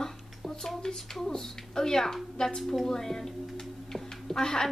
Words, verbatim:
What's all these pools? Oh yeah, that's pool land. I had